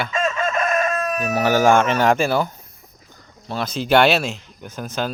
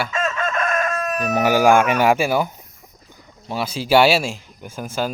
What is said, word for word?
Yung mga lalaki natin, oh. Mga sigayan eh. Kasan-san